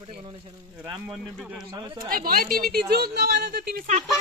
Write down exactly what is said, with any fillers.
राम भन्ने बिजय म त ए भाइ तिमी ती जोग नमान्दा त तिमी साथ